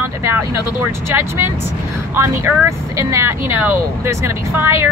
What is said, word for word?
about, you know, the Lord's judgment on the earth, and that, you know, there's going to be fire